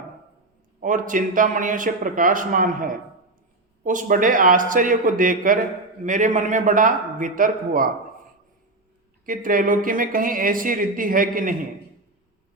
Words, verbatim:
और चिंतामणियों से प्रकाशमान है। उस बड़े आश्चर्य को देखकर मेरे मन में बड़ा वितर्क हुआ कि त्रैलोकी में कहीं ऐसी रीति है कि नहीं।